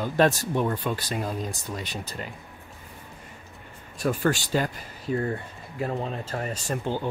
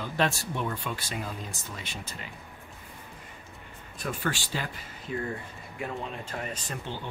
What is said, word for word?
That's what we're focusing on the installation today. So first step, you're going to want to tie a simple